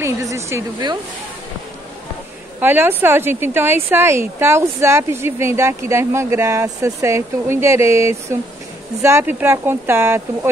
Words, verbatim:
Lindo os vestidos, viu? Olha só, gente, então é isso aí, tá? Os zaps de venda aqui da Irmã Graça, certo? O endereço, zap para contato.